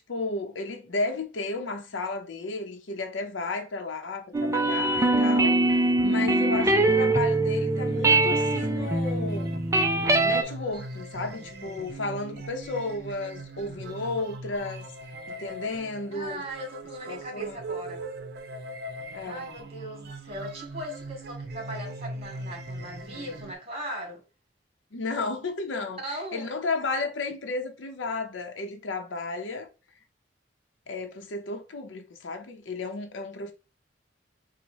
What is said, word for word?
Tipo, ele deve ter uma sala dele, que ele até vai pra lá pra trabalhar e tal, mas eu acho que o trabalho dele tá muito assim no networking, sabe? Tipo, falando com pessoas, ouvindo outras, entendendo Ah, eu tô com na minha cabeça situações. agora. Ai, É. meu Deus do céu. É tipo esse pessoal que trabalha, sabe, na, na, na Vivo, na Claro? Não, não. Ele Não, não trabalha para empresa privada, ele trabalha é, para o setor público, sabe? Ele é um, é um